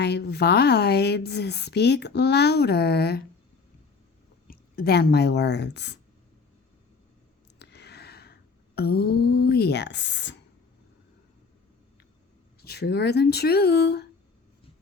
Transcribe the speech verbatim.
My vibes speak louder than my words. Oh, yes. Truer than true.